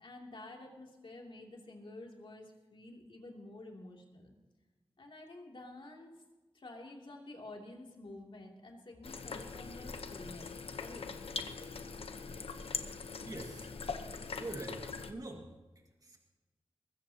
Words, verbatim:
and that atmosphere made the singer's voice feel even more emotional. And I think dance thrives on the audience movement, and singing thrives on the stillness, right? Yes, you're right. You know,